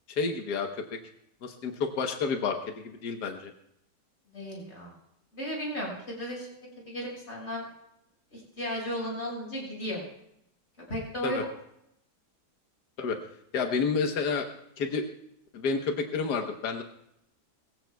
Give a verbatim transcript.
Şey gibi ya köpek. Nasıl diyeyim çok başka bir bağ. Kedi gibi değil bence. Değil ya. Bir de bilmiyorum. Kedi işte kedi gelip senden ihtiyacı olanı alınca gidiyor. Köpekte o Tabii. yok. Tabii. Ya benim mesela kedi benim köpeklerim vardı. Ben